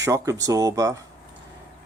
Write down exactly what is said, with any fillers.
shock absorber,